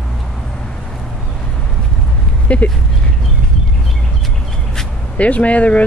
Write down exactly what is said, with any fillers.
There's my other rose.